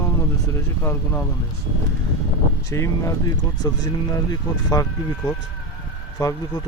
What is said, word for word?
olmadığı sürece kargonu alamıyorsun. Şeyin verdiği kod, satıcının verdiği kod farklı bir kod. Farklı kod